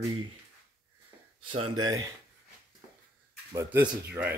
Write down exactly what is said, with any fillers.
Sunday, but this is dry